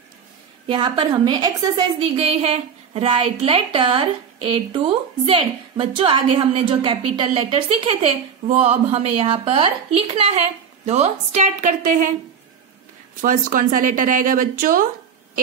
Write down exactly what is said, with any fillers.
यहाँ पर हमें एक्सरसाइज दी गई है, right letter A to Z. बच्चों आगे हमने जो कैपिटल लेटर सीखे थे वो अब हमें यहाँ पर लिखना है, तो स्टार्ट करते हैं। फर्स्ट कौन सा लेटर आएगा बच्चों?